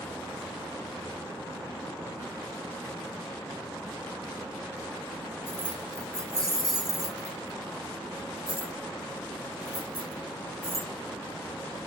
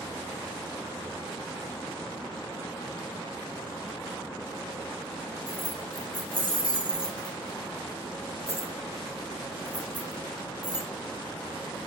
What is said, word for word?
(no speech)